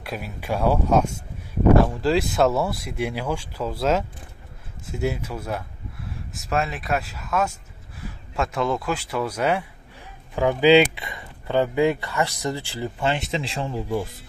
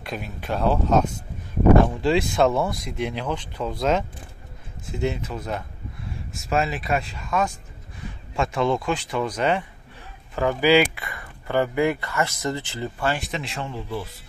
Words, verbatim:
кабинкаҳо ҳаст. намудои салон сидениҳош тоза, сидени тоза, спальникаш ҳаст, потолокош тоза, пробег пробег ҳаштсаду чилу панҷ та нишон додааст.